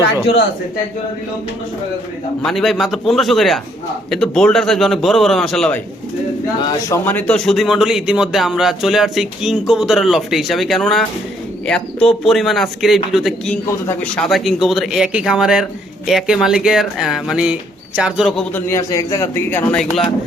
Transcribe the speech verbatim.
মানি ভাই মাত্র পনেরোশো করে, কিন্তু বোল্ডার সাইজ অনেক বড় বড় মাশাআল্লাহ ভাই। সম্মানিত সুধী মন্ডলী, ইতিমধ্যে আমরা চলে আসছি কিং কবুতরের লফটে হিসাবে, কেননা এত পরিমাণ আজকের এই ভিডিওতে কিং কবুতর থাকবে। সাদা কিং কবুতর একই খামারের একই মালিকের মানে চার জোড়া কবুতর নিয়ে আসে এক জায়গা থেকে, কেননা এগুলা